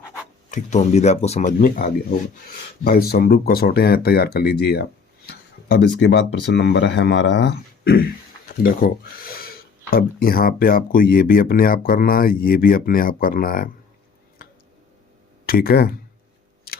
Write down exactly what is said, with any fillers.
ठीक, तो उम्मीद है आपको समझ में आ गया होगा भाई। समरूप कसौटियाँ तैयार कर लीजिए आप। अब इसके बाद प्रश्न नंबर है हमारा देखो, अब यहाँ पे आपको ये भी अपने आप करना है, ये भी अपने आप करना है, ठीक है।